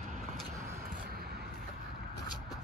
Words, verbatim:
(no speech)